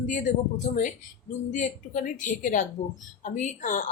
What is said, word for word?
দিয়ে দেবো। প্রথমে নুন দিয়ে একটুখানি ঢেকে রাখবো। আমি